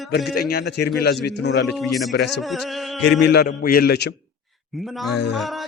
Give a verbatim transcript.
በእርግጠኛነት ሄርሜላ እዚህ ቤት ትኖራለች ብዬ ነበር ያሰብኩት ሄርሜላ ደግሞ የለችም